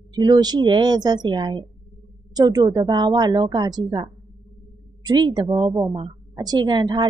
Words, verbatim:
ဒီလိုရှိတယ်ဇက်ဆရာရဲ့ကျုပ်တို့တဘာဝလောကကြီးကဒွိသဘောပေါ်မှာအခြေခံထား